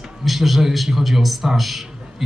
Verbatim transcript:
Myślę, że jeśli chodzi o staż